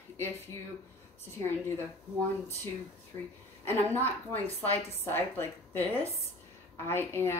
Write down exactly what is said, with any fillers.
if you sit here and do the one, two, three, and I'm not going side to side like this. I am